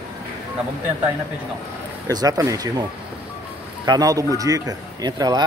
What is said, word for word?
Nós vamos tentar ir na Perdigão. Exatamente, irmão. Canal do Mudica, entra lá.